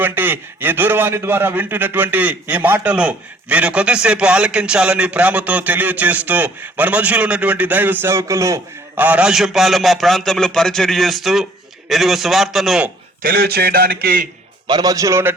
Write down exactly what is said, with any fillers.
ఈ దూరవాణి ద్వారా వింటున్నటువంటి ఈ మాటలు మీరు కొద్దిసేపు ఆలకించాలని ప్రేమతో తెలియచేస్తూ మన మధ్యలో ఉన్నటువంటి దైవ సేవకులు ఆ రాజ్యంపాలెం ఆ ప్రాంతంలో పరిచర్య చేస్తూ ఇదిగో సువార్తను తెలియచేయడానికి మన మధ్యలో ఉన్న